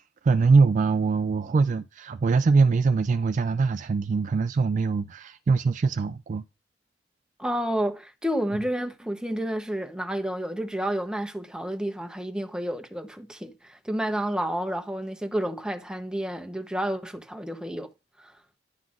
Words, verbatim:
可能有吧，我我或者我在这边没怎么见过加拿大餐厅，可能是我没有用心去找过。哦，就我们这嗯边普汀真的是哪里都有，就只要有卖薯条的地方，它一定会有这个普汀。就麦当劳，然后那些各种快餐店，就只要有薯条就会有。